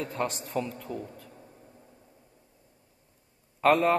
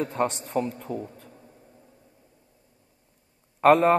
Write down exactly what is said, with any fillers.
hast vom Tod. Allah